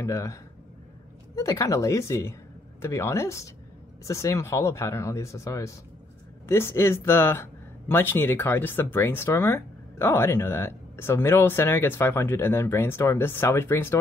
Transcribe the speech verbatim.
And uh, yeah, they're kind of lazy, to be honest. It's the same hollow pattern on these accessories. This is the much needed card, just the Brainstormer. Oh, I didn't know that. So middle center gets five hundred, and then Brainstorm, this Salvage Brainstorm